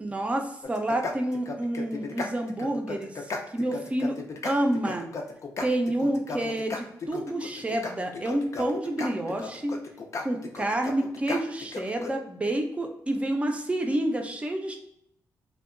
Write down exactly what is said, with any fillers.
Nossa, lá tem um, um, uns hambúrgueres que meu filho ama. Tem um que é de tubo cheddar. É um pão de brioche com carne, queijo cheddar, bacon e vem uma seringa cheia de